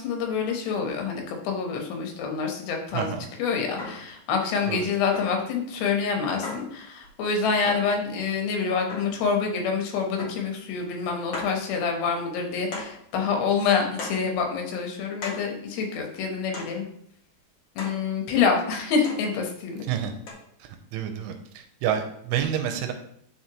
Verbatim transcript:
Aslında da böyle şey oluyor, hani kapalı oluyor sonuçta, onlar sıcak Hı taze hı. çıkıyor ya. Akşam Hı. gece zaten vakti söyleyemezsin. O yüzden yani ben e, ne bileyim aklıma çorba geliyor ama çorbada kemik suyu bilmem ne o tarz şeyler var mıdır diye daha olmayan içeriğe bakmaya çalışıyorum. Ya da içi köfte ya da ne bileyim hmm, pilav en basitiyle. Değil mi, değil mi? Ya benim de mesela